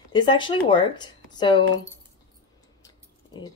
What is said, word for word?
This actually worked. So it